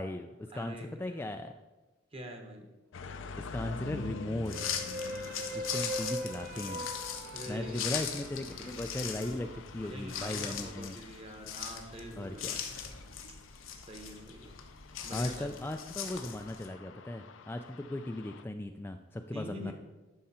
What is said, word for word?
भाई उसका आंसर पता है क्या है? क्या है भाई? इसका आंसर है रिमोट, जिससे हम टीवी चलाते हैं। मैं तुझे बोला इसमें तेरे कितने बच्चे लाइव लग चुकी होगी भाई बहनों में। और क्या आजकल आज का वो ज़माना चला गया, पता है आजकल तो कोई टीवी देखता ही नहीं इतना, सबके पास अपना